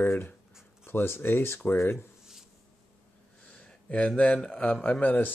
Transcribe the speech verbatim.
plus a squared. And then um, I'm going to